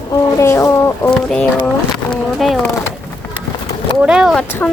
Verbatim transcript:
오레오 오레오 오레오 오레오가 천